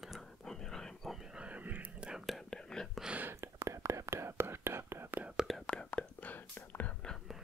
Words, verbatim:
Умираем, умираем. Тап, тап, тап, тап, тап, тап, тап, тап, тап, тап, тап, тап, тап, тап, тап, тап, тап.